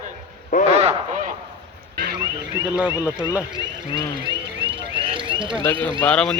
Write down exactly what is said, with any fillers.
कितीला बोलला चढला बारा मध्ये